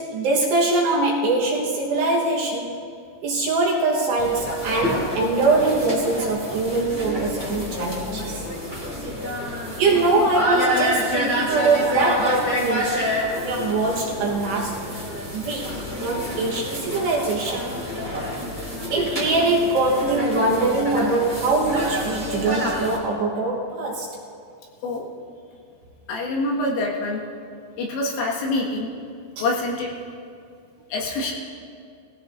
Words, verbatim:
discussion on an ancient civilization, historical sites, and enduring lessons of human progress and challenges. You know, I was just thinking about that documentary we watched uh, last week on ancient civilization. It really got me wondering about how much we don't know about our past. Oh, I remember that one. It was fascinating, wasn't it? Especially